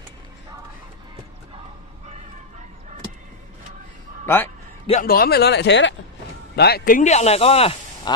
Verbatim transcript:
Đấy, điện đóm này nó lại thế đấy. Đấy, kính điện này các bác à.